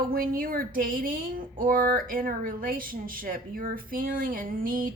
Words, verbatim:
When you are dating or in a relationship, you're feeling a need